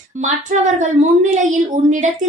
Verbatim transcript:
மற்றவர்கள் முன்னிலையில் உன்னிடத்தில்